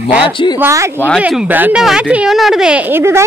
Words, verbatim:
watch வாட்சும் back இதுதான்